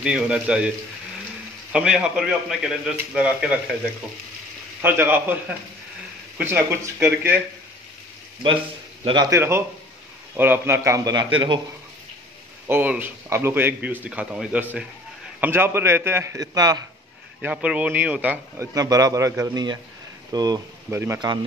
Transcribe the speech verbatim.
नहीं होना चाहिए। हमने यहाँ पर भी अपना कैलेंडर लगा के रखा है, देखो हर जगह पर कुछ ना कुछ करके बस लगाते रहो और अपना काम बनाते रहो। और आप लोग को एक व्यूज़ दिखाता हूँ इधर से। हम जहाँ पर रहते हैं इतना यहाँ पर वो नहीं होता, इतना बड़ा बड़ा घर नहीं है, तो बड़ी मकान